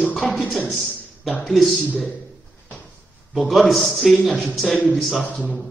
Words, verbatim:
your competence that placed you there. But God is saying, I should tell you this afternoon,